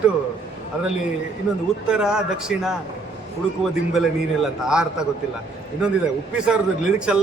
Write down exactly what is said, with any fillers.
ಅದರಲ್ಲಿ ಇನ್ನೊಂದು ಉತ್ತರ ದಕ್ಷಿಣ ಹುಡುಕುವ ದಿಂಬೆಲೆ ನೀನೆಲ್ಲ ಅಂತ ಆ ಅರ್ಥ ಗೊತ್ತಿಲ್ಲ. ಇನ್ನೊಂದಿದೆ ಉಪ್ಪಿ ಸಾರದು ಲಿರಿಕ್ಸ್ ಎಲ್ಲ